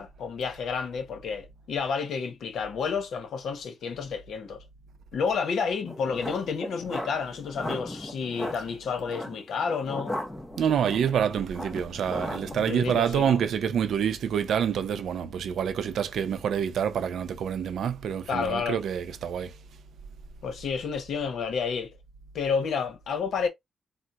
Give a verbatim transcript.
con viaje grande, porque ir a Bali tiene que implicar vuelos, y a lo mejor son seiscientos, setecientos. Luego la vida ahí, por lo que tengo entendido, no es muy cara. No sé tus amigos si te han dicho algo de es muy caro o no. No, no, allí es barato en principio. O sea, el estar allí es barato, aunque sé que es muy turístico y tal. Entonces, bueno, pues igual hay cositas que mejor evitar para que no te cobren de más, pero en claro, general claro. creo que, que está guay. Pues sí, es un destino que me molaría ir. Pero mira, algo parecido